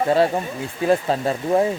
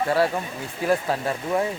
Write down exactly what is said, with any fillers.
Sekarang kamu istilah standar dua ya.